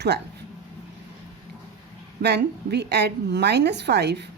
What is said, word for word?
twelve. When we add minus five